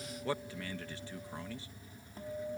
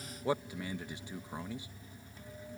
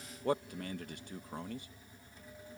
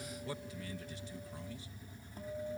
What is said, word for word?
What demanded his two cronies?